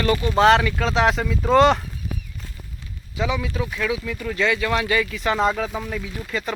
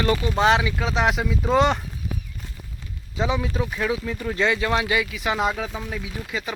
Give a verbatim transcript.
લોકો બહાર નીકળતા હશે મિત્રો. ચલો મિત્રો, ખેડૂત મિત્રો, જય જવાન જય કિસાન. આગળ તમને બીજું ખેતર